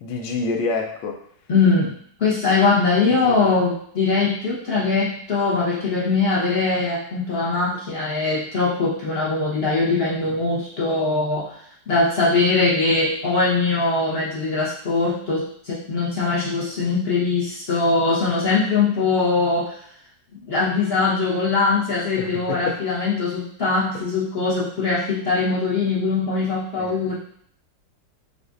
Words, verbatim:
di giri, ecco. Mm, questa, guarda, io direi più traghetto, ma perché per me avere appunto la macchina è troppo più una comodità. Io dipendo molto dal sapere che ho il mio mezzo di trasporto, se non sia mai ci fosse un imprevisto, sono sempre un po' a disagio con l'ansia se devo fare affidamento su taxi, su cose, oppure affittare i motorini, pure un po' mi fa paura.